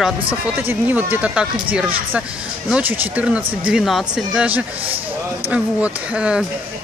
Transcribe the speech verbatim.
градусов. Вот эти дни вот где-то так и держится. Ночью четырнадцать-двенадцать даже. Вот.